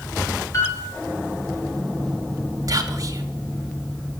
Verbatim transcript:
W.